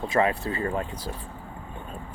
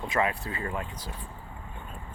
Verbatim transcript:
drive through here like it's a